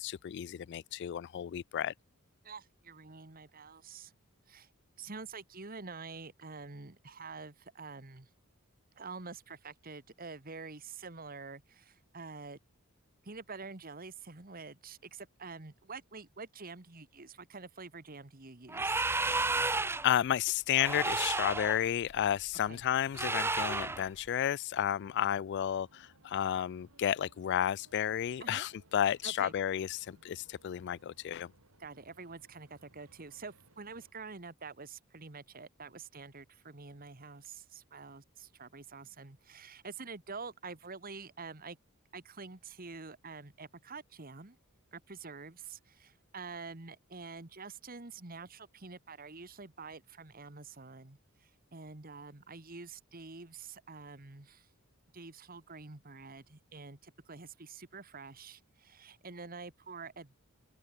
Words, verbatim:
super easy to make too on whole wheat bread. Ah, you're ringing my bells. Sounds like you and I um, have um, almost perfected a very similar uh, peanut butter and jelly sandwich. Except, um, what? Wait, what jam do you use? What kind of flavor jam do you use? Uh, my standard is strawberry. Uh, Okay. sometimes, if I'm feeling adventurous, um, I will um, get like raspberry, Uh huh. but Okay. strawberry is sim- is typically my go-to. Got it. Everyone's kind of got their go-to. So when I was growing up, that was pretty much it. That was standard for me in my house as well. Strawberry sauce. And as an adult, I've really um, I I cling to um, apricot jam or preserves. Um, and Justin's natural peanut butter. I usually buy it from Amazon, and um, I use Dave's um, Dave's whole grain bread, and typically has to be super fresh. And then I pour a